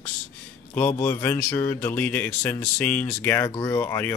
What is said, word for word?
Global Adventure, deleted extended scenes, gag reel, audio